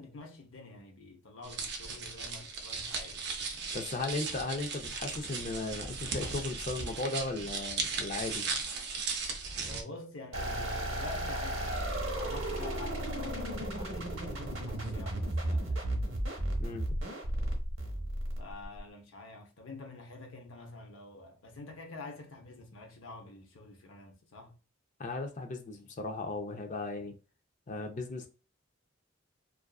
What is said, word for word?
بتمشي الدنيا يعني، بيطلعوا لك الشغل زي ما اشتغلت عادي. بس هل انت هل انت بتحسس ان انت تلاقي شغل بسبب الموضوع ده ولا ولا عادي؟ هو بص يعني امم فانا مش عارف. طب انت من ناحيتك انت مثلا لو بس انت كده كده عايز تفتح بيزنس، مالكش دعوه بالشغل الفريلانس صح؟ انا عايز افتح بيزنس بصراحه، اه وهيبقى يعني بيزنس